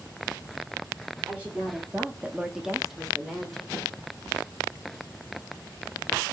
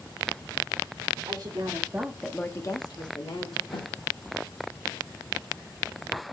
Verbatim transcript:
I should not have thought that Lord De Guest was the man.